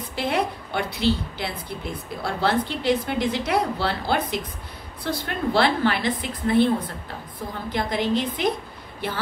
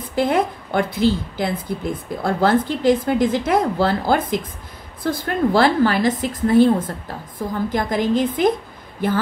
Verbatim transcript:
पे है और थ्री टेंस की प्लेस पे, और वंस की प्लेस में डिजिट है वन और six. So student one minus six नहीं हो सकता, सो so, हम क्या करेंगे इसे यहाँ